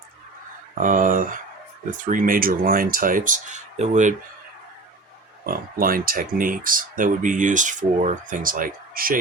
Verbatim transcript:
uh, the three major line types that would, well, line techniques that would be used for things like shading.